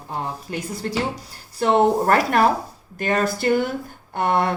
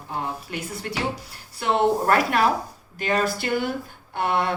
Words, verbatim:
uh, places with you. So right now they are still uh,